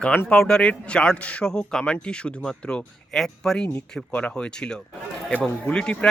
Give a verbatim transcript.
গান পাউডারের চার্জ সহ কামানটি শুধুমাত্র একবারই নিক্ষেপ করা হয়েছিল এবং গুলিটি প্রায়